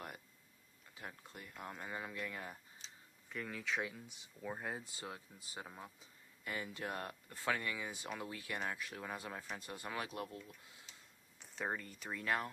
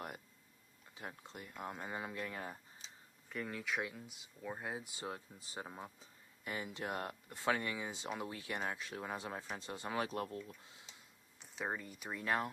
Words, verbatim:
but technically, um, and then I'm getting a getting new Tritons warheads so I can set them up. And uh, the funny thing is, on the weekend actually, when I was at my friend's house, I'm like level thirty-three now.